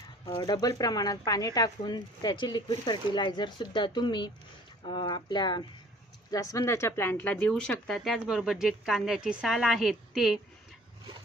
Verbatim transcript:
Double प्रमाणात पाणी टाकून त्याचे लिक्विड फर्टिलायझरसुद्धा तुम्ही आपल्या जास्वंदाच्या प्लांटला देऊ शकता। त्याचबरोबर जे कांद्याची साल आहेत ते